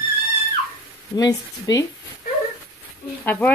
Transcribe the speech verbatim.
minced beef. I brought